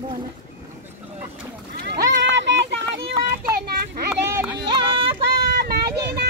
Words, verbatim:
Bona. Ah, bezaliwa tena. Haleluya kwa majina